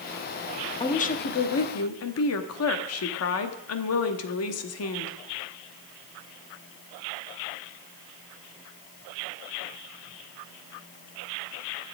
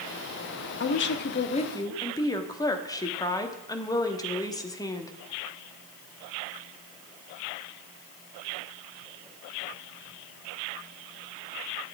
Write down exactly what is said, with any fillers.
"I wish I could go with you and be your clerk," she cried, unwilling to release his hand.